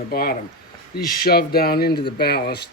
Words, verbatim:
the bottom. These shove down into the ballast.